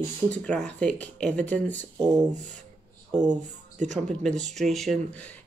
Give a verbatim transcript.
photographic evidence of of the Trump administration